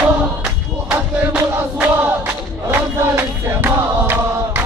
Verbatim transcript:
وحطموا الأسوار رمزا للاستعمار.